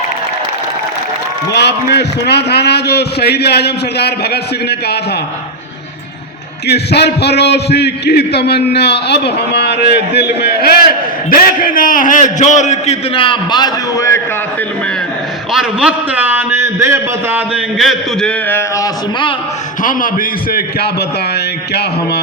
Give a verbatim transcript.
वो आपने सुना था ना जो शहीद आजम सरदार भगत सिंह ने कहा था कि सरफरोशी की तमन्ना अब हमारे दिल में है, देखना है जोर कितना बाजुए कातिल में, और वक्त आने दे बता देंगे तुझे आसमां, हम अभी से क्या बताएं क्या हमारे